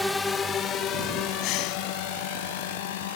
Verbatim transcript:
(no speech)